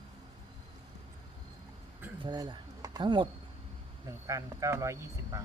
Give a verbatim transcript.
เท่าไหร่ล่ะทั้งหมด หนึ่งพันเก้าร้อยยี่สิบบาท